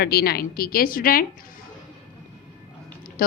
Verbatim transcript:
Thirty nine. ठीक है student.